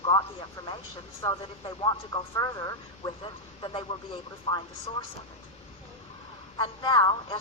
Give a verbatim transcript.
got the information so that if they want to go further with it, then they will be able to find the source of it. And now